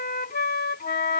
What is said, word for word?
(no speech)